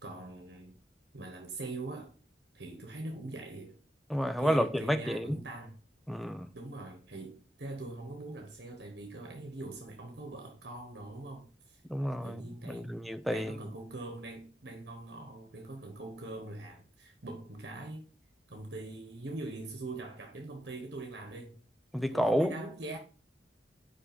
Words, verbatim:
Còn mà làm sale á thì tôi thấy nó cũng vậy, Đúng rồi, hông có lộ thì trình ngày phát nào triển. cũng tăng. Ừm. Đúng rồi, thì thế là tôi không có muốn làm sale, tại vì cơ bản như ví dụ sau này ông có vợ con đồ, đúng không? Đúng Tự rồi, nhiên mình đang, thêm nhiều đang có tiền. cần câu cơm, đang đang ngon ngon, đang có cần câu cơm làm, bụp một cái công ty giống như Isuzu gặp gặp giống công ty của tôi đang làm đi, Công ty công ty cũ. đa quốc gia.